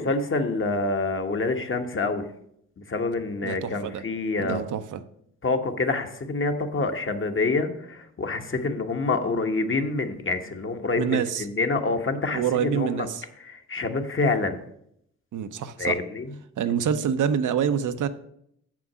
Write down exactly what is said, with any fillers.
مسلسل آه، ولاد الشمس قوي، بسبب ده ان تحفة كان ده. في ده آه، تحفة. طاقة كده، حسيت ان هي طاقة شبابية، وحسيت ان هم قريبين من، يعني سنهم من قريب من الناس. سننا، اه فانت حسيت ان وقريبين من هم الناس. شباب فعلا. مم، صح صح. فاهمني؟ المسلسل ده من أوائل المسلسلات